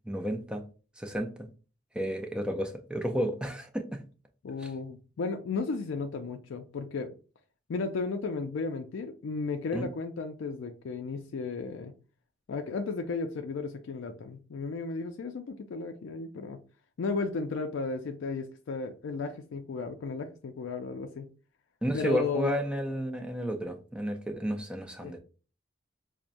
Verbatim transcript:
noventa, sesenta, eh, es otra cosa, es otro juego. Uh, bueno, no sé si se nota mucho, porque, mira, te- no te men- voy a mentir, me creé la ¿Mm? cuenta antes de que inicie, a- antes de que haya servidores aquí en LATAM. Y mi amigo me dijo, sí, es un poquito lag y ahí, pero no he vuelto a entrar para decirte, ay, es que está, el lag está injugable, con el lag está injugable o algo así. No sé, igual jugaba en Pero el, en el otro, en el que no sé, no sé dónde.